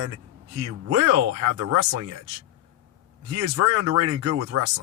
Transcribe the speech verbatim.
and he will have the wrestling edge. He is very underrated and good with wrestling.